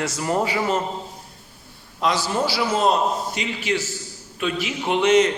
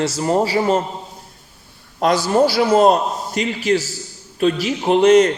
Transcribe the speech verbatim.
не зможемо, а зможемо тільки тоді, коли